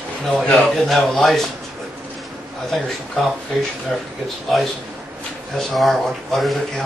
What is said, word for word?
No, he no. didn't have a license, but I think there's some complications after he gets the license. S R, what, what is it,